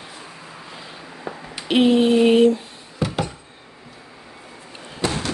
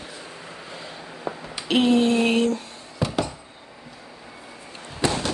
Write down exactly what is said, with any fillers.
Y